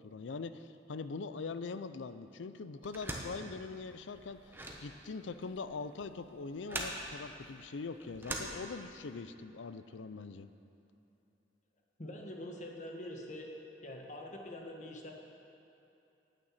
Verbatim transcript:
Yani hani bunu ayarlayamadılar mı? Çünkü bu kadar prime döneminde yaşarken gittiğin takımda altı ay top oynayamamak kadar kötü bir şey yok ya. Zaten orada düşüşe geçti Arda Turan bence. Bence bunun sebeplerinden birisi yani arka planda bir işler